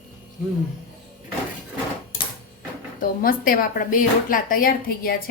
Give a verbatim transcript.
તો મસ્ત એવા આપણા બે રોટલા તૈયાર થઈ ગયા છે.